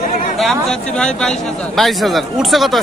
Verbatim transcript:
দাম চাচ্ছি ভাই বাইশ হাজার। বাইশ হাজার উঠছে কত